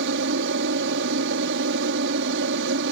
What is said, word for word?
(no speech)